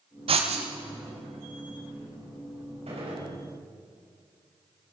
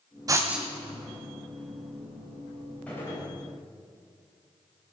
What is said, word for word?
(no speech)